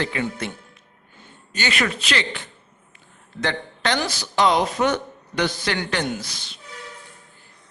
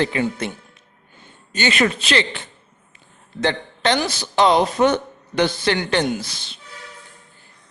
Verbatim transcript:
Second thing, you should check the tense of the sentence.